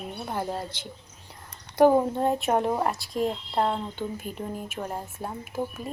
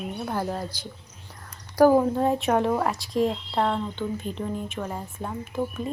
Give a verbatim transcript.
আমিও ভালো আছি। তো বন্ধুরা চলো আজকে একটা নতুন ভিডিও নিয়ে চলে আসলাম। তো প্লিজ